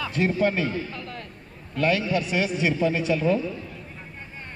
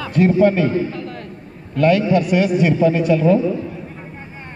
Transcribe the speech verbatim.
झिरपनी like versus झिरपनी चल रहा।